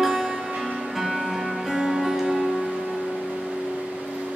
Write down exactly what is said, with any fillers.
(no speech)